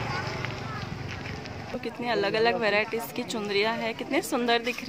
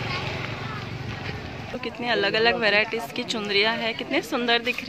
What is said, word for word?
तो कितनी अलग अलग वैरायटीज की चुनरियाँ है, कितने सुंदर दिख रही